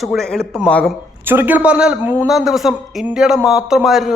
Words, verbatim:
കുറച്ചുകൂടെ എളുപ്പമാകും. ചുരുക്കിൽ പറഞ്ഞാൽ മൂന്നാം ദിവസം ഇന്ത്യയുടെ മാത്രമായിരുന്നു